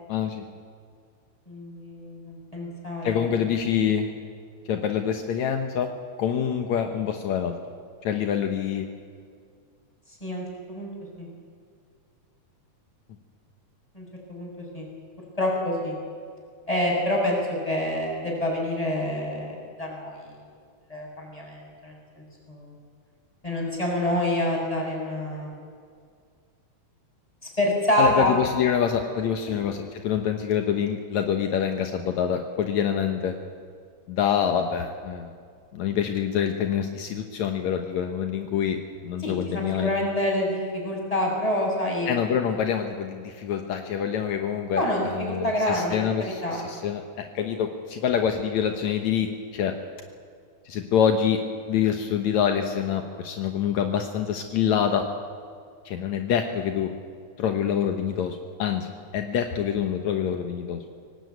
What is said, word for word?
Ah, sì. Cioè comunque tu dici, cioè per la tua esperienza, comunque un posto vale l'altro. Cioè a livello di mh, A un certo punto sì, purtroppo sì. Ehm, però penso che debba venire da noi il cambiamento, nel senso che non siamo noi a dare una allora però ti sferzata. posso dire una cosa però ti posso dire una cosa, cioè tu non pensi che la tua vi la tua vita venga sabotata quotidianamente da vabbè, ehm, non mi piace utilizzare il termine is istituzioni, però dico nel momento in cui, non so Sì, ci quanti sono anni hai. sicuramente delle difficoltà, però Eh sai, no, però non parliamo tipo di difficoltà, cioè parliamo che no, comunque, no, difficoltà ehm, se grandi sei una per pers se carità. sei una eh, capito, si parla quasi di violazione di diritti, cioè cioè se tu oggi vivi al Sud Italia e sei una persona comunque abbastanza skillata, cioè non è detto che tu trovi un lavoro dignitoso, anzi è detto che tu non lo trovi un lavoro dignitoso.